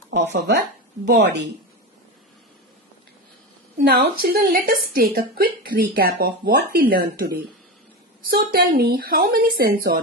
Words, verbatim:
of our body. Now children, let us take a quick recap of what we learned today. So tell me, how many sense organs